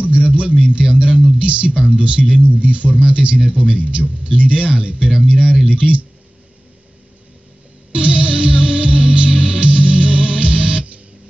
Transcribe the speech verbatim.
Gradualmente andranno dissipandosi le nubi formatesi nel pomeriggio. L'ideale per ammirare l'eclissi